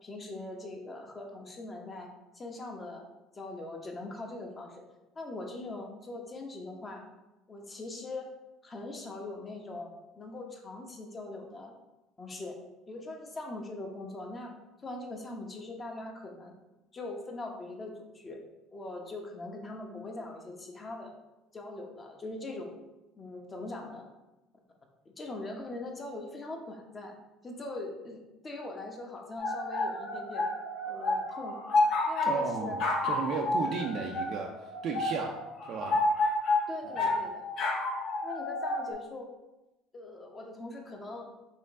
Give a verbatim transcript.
平时这个和同事们在线上的交流，只能靠这个方式。但我这种做兼职的话，我其实很少有那种能够长期交流的同事。比如说是项目制的工作，那做完这个项目，其实大家可能就分到别的组去，我就可能跟他们不会再有一些其他的交流了。就是这种，嗯，怎么讲呢？这种人和人的交流就非常的短暂，就就对于我来说，好像稍微有一点点呃痛苦。另外就是，就是没有固定的一个对象，是吧？对对对的。那你的项目结束，呃，我的同事可能